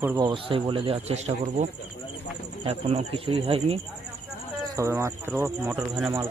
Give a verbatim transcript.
করব অবশ্যই বলে দেওয়ার চেষ্টা করব। এখনও কিছুই হয়নি, সবে মাত্র মোটর ভ্যানে মাল